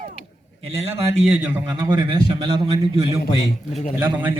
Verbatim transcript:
Elelek taadii ejo iltung'anak ore peesham ele tung'ani oji Ole Nkoe ele tung'ani